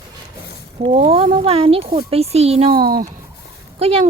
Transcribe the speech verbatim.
โหเมื่อวานนี่ขุดไปสี่หน่อก็ยัง